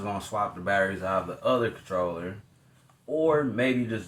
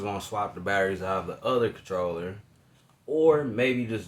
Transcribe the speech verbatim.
We're gonna swap the batteries out of the other controller, or maybe just